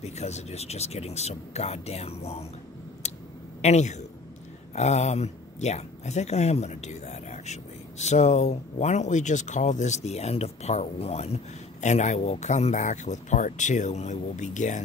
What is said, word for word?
because it is just getting so goddamn long. Anywho, um, yeah, I think I am going to do that, actually. So, why don't we just call this the end of part one, and I will come back with part two, and we will begin